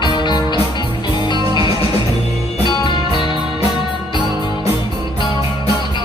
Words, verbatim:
(no speech)